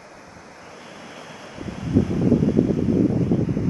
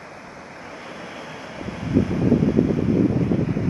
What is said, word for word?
(no speech)